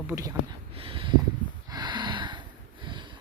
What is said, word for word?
бур'ян.